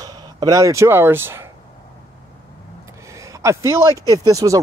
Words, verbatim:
I've been out here two hours. I feel like if this was a